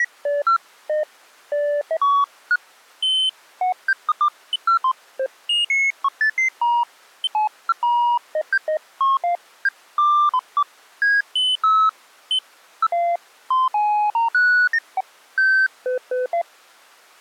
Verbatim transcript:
(no speech)